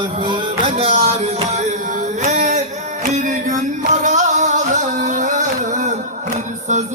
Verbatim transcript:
Bir gün moralı bir söz